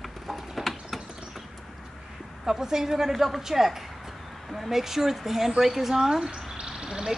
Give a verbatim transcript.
A couple things we're going to double check. We're going to make sure that the handbrake is on. We're going to make